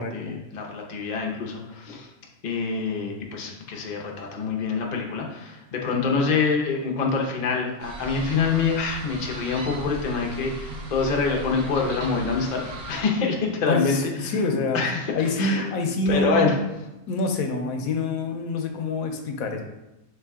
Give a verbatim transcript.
de la relatividad incluso, eh, y pues que se retrata muy bien en la película. De pronto, no sé, en cuanto al final, a, a mí el final me, me chirría un poco por el tema de que todo se arregla con el poder del amor y la amistad, literalmente. Sí, sí, o sea, ahí sí, ahí sí. Pero no, bueno. No sé, no, ahí sí no, no sé cómo explicar eso.